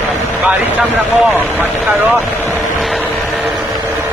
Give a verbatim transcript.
Bari sang nako, mati karo.